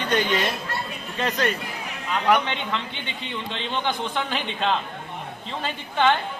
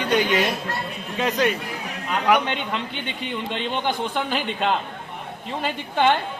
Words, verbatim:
ये कैसे आपको मेरी धमकी दिखी, उन गरीबों का शोषण नहीं दिखा? क्यों नहीं दिखता है?